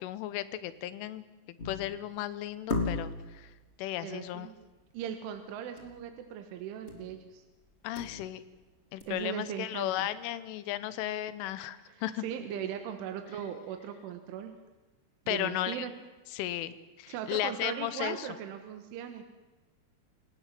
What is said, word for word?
que un juguete que tengan, que puede ser lo más lindo, pero de así pero, son. Y el control es un juguete preferido de ellos. Ah, sí. El problema es que lo dañan y ya no se ve nada. Sí, debería comprar otro, otro control. Pero no le... Sí, o sea, le hacemos igual, eso. Que no funcione.